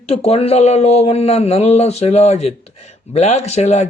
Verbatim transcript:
కొండలలో ఉన్న నల్ల శిలాజిత్, బ్లాక్ శిలాజిత్